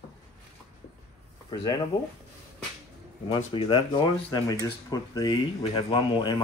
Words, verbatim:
presentable. And once we get that, guys, then we just put the, we have one more M